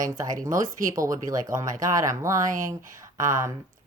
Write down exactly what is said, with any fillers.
anxiety. Most people would be like, oh my God, I'm lying. Um,